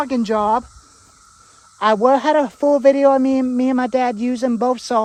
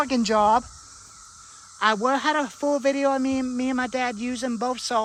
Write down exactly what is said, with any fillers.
fucking job. I had a full video of me, me and my dad using both saws.